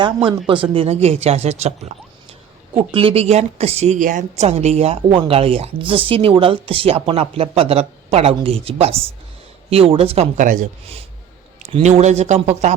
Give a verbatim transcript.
त्या मनपसंतीनं घ्यायच्या अशा चपला. कुठली बी घ्या, कशी घ्या, चांगली घ्या, वंगाळ घ्या, जशी निवडाल तशी आपण आपल्या पदरात पडावून घ्यायची. बस एवढंच काम करायचं. निवडायचं काम फक्त